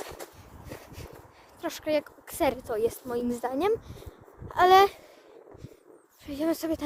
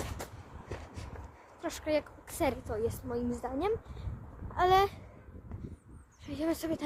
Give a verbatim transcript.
Troszkę jak Xer to jest moim zdaniem, ale przejdziemy sobie tam.